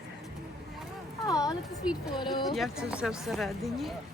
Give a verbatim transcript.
Oh, that's a sweet photo. Як це все всередині?